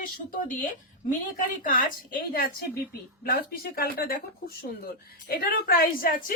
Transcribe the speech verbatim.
সুতো দিয়ে মিনিকারি কাজ, এই যাচ্ছে বিপি। ব্লাউজ পিসের কালারটা দেখো খুব সুন্দর। এটারও প্রাইস যাচ্ছে